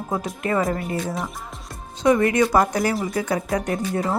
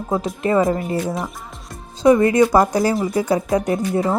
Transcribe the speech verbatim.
கோத்துக்கிட்டே வர வேண்டியது தான். ஸோ வீடியோ பார்த்தாலே உங்களுக்கு கரெக்டாக தெரிஞ்சிடும்.